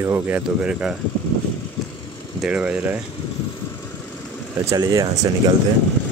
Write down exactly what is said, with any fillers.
हो गया दोपहर का डेढ़ बज रहा है, तो चलिए यहाँ से निकलते हैं।